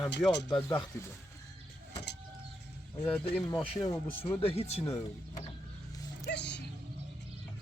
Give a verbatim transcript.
هم بیاد بدبختی بود. اگر این ماشین رو بسونه ده هیچی نداره.